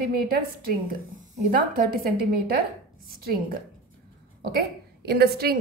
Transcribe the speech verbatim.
centimeter string. இதுதான் thirty centimeter string. Okay, இந்த string